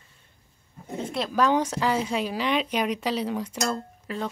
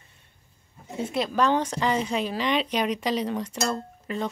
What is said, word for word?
Es que vamos a desayunar y ahorita les muestro lo